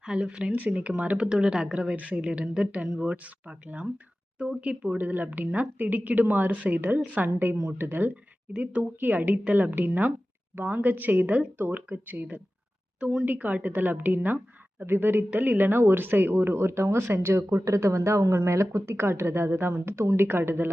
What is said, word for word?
Hello friends, இன்றைக்கி மரபுத்தொடர் அகரவரிசையிலிருந்து ten words பார்க்கலாம். தூக்கி போடுதல் அப்படின்னா திடுக்கிடுமாறு செய்தல், சண்டை மூட்டுதல். இதே தூக்கி அடித்தல் அப்படின்னா வாங்கச் செய்தல், தோற்கச் செய்தல். தூண்டி காட்டுதல் அப்படின்னா விவரித்தல், இல்லைனா ஒரு செய் ஒரு ஒருத்தவங்க செஞ்ச குற்றத்தை வந்து அவங்க மேலே குத்தி காட்டுறது, அதுதான் வந்து தூண்டி காட்டுதல்